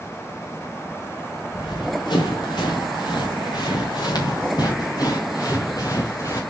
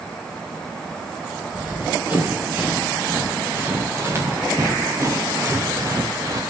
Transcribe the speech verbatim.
(no speech)